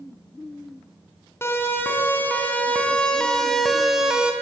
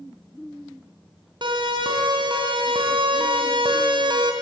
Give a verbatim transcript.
(no speech)